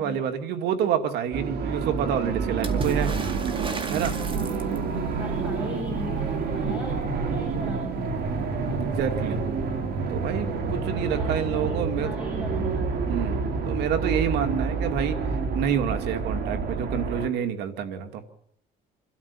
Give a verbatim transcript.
वाली बात है, क्योंकि वो तो वापस आएगी नहीं, क्योंकि उसको पता ऑलरेडी इसकी लाइफ में कोई है है ना। एग्जैक्टली, तो भाई कुछ नहीं रखा इन लोगों को। मैं तो मेरा तो यही मानना है कि भाई नहीं होना चाहिए कांटेक्ट पे, जो कंक्लूजन यही निकलता है मेरा तो।